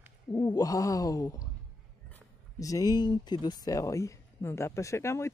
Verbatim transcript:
Uau! Gente do céu, aí não dá para chegar muito